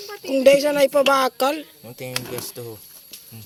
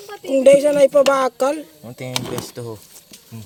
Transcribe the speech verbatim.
Kung dahil sa na ipabakal. Ang tingin best to. Hmm.